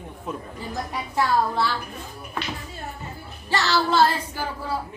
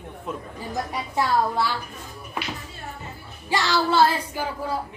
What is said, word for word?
Membuat kacau lah. Ya Allah, es gara-gara